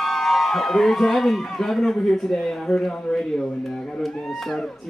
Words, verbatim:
We were driving driving over here today, and I heard it on the radio, and uh, I got to admit, I started